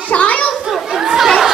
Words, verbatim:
child instead.